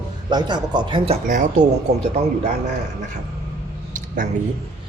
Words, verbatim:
หลังจากประกอบแท่นจับแล้วตัววงกลมจะต้องอยู่ด้านหน้านะครับดังนี้